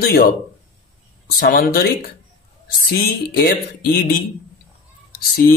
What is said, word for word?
দুই of সামান্তরিক C F E D C